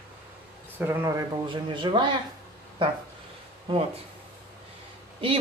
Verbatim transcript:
Все равно рыба уже не живая. Так, вот.